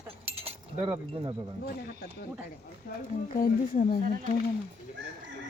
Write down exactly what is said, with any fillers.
काय दिसत नाही